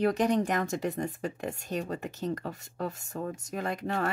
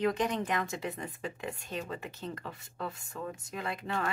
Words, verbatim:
you're getting down to business with this here with the King of, of Swords. You're like, no,